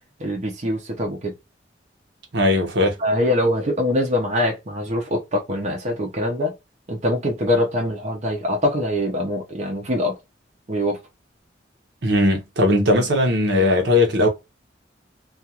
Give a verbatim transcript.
البي سي والسيت اب وكده. ايوه فاهم. فهي لو هتبقى مناسبة معاك مع ظروف اوضتك والمقاسات والكلام ده، انت ممكن تجرب تعمل الحوار ده، اعتقد هيبقى مو يعني مفيد اكتر ويوفر. مم. طب انت مثلا آه، رايك الاول